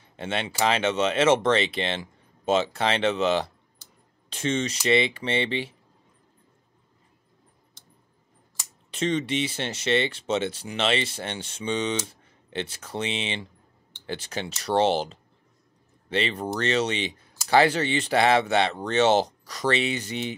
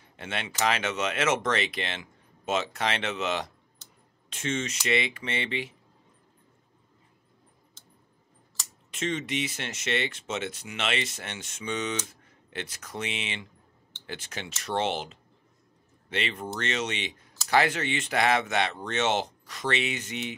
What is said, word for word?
and then kind of a, it'll break in, but kind of a two shake maybe. Two decent shakes, but it's nice and smooth. It's clean. It's controlled. They've really, Kizer used to have that real crazy